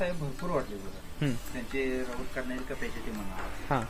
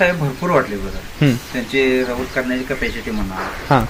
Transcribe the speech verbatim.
भरपूर वाटले बघा. त्यांची राऊट करण्याची कॅपॅसिटी म्हणा